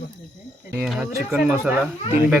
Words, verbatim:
आणि हा चिकन मसाला तीन पॅक